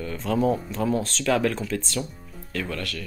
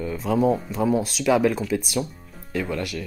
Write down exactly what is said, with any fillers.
Euh, vraiment, vraiment super belle compétition. Et voilà, j'ai